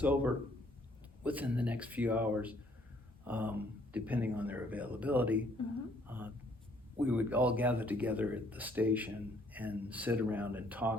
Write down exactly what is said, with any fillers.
over within the next few hours, um, depending on their availability. Mm-hmm. uh, we would all gather together at the station and sit around and talk